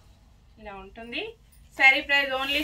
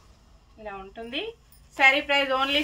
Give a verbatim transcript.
ఇలా ఉంటుంది. Sorry price only